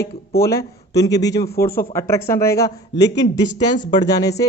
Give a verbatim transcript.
एक पोल है तो इनके बीच में फोर्स ऑफ अट्रैक्शन रहेगा, लेकिन डिस्टेंस बढ़ जाने से